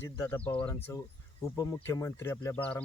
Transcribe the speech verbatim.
अजितदादा पवारांचं उपमुख्यमंत्री आपल्या बारा